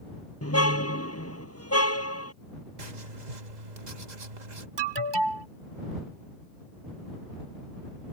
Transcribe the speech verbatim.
(no speech)